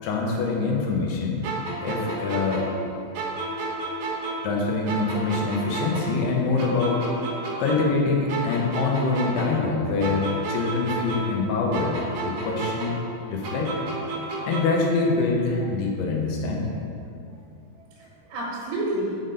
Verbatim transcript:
transferring information, if, uh, transferring information efficiency, and more about cultivating an ongoing dialogue where children feel empowered to question, reflect, and gradually build deeper understanding. Absolutely.